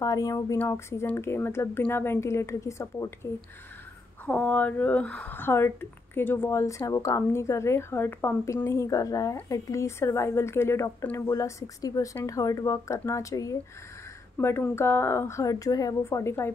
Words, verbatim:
पा रही हैं वो बिना ऑक्सीजन के, मतलब बिना वेंटिलेटर की सपोर्ट के। और हार्ट के जो वॉल्स हैं वो काम नहीं कर रहे, हार्ट पंपिंग नहीं कर रहा है। एटलीस्ट सर्वाइवल के लिए डॉक्टर ने बोला सिक्सटी परसेंट हार्ट वर्क करना चाहिए, बट उनका हार्ट जो है वो फोर्टी फाइव